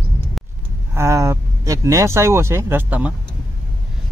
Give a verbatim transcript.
આ એક નેસ આવ્યો છે રસ્તામાં,